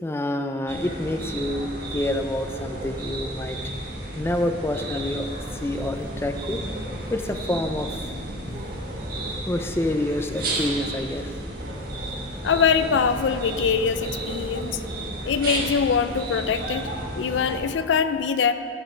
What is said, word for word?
Uh, it makes you care about something you might never personally see or interact with. It's a form of serious experience, I guess. A very powerful vicarious experience. It makes you want to protect it, even if you can't be there.